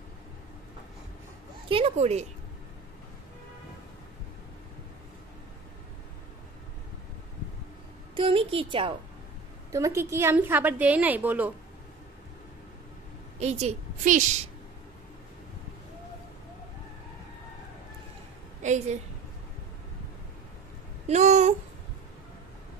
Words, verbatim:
কেন করে? তুমি কি চাও? তোমাকে কি আমি খাবার দেই নাই বলো? এই যে ফিশ, এই যে নো